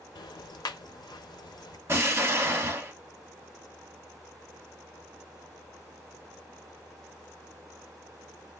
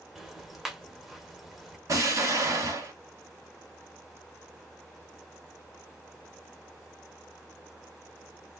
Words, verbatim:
(no speech)